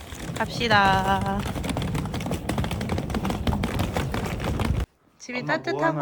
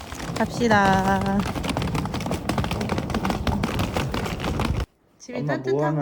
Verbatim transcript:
갑시다. 집이 따뜻하고